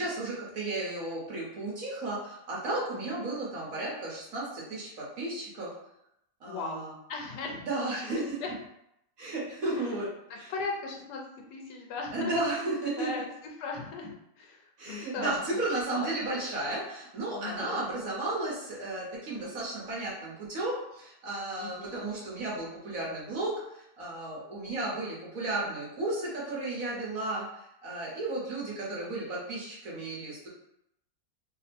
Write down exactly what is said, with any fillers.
Сейчас уже как-то я её при поутихла, а так у меня было там порядка шестнадцати тысяч подписчиков. Вау! А, да. Ничего себе! Вот. Так, порядка шестнадцати тысяч, да? Да. Такая цифра. Да, Представьте. цифра на самом Вау. деле большая, но она Да. образовалась, э, таким достаточно понятным путём, а, Мгм. потому что у меня был популярный блог, а, у меня были популярные курсы, которые я вела, а, и вот люди, которые были подписчиками или сту